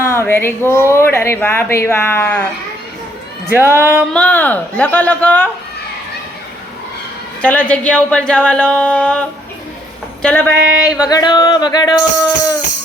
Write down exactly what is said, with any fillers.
Very good. અરે વાહ ભાઈ વાહ. જમ લખો લખો. ચલો જગ્યા ઉપર જવા લો. ચલો ભાઈ વગાડો વગાડો.